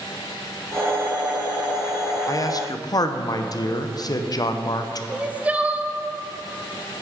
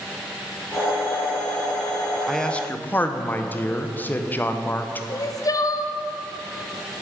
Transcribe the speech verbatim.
I ask your pardon, my dear, said John Mark.